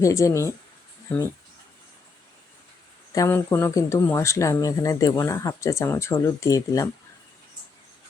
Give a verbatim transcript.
ভেজে নিয়ে আমি তেমন কোনো কিন্তু মশলা আমি এখানে দেব না, হাফ চা চামচ হলুদ দিয়ে দিলাম,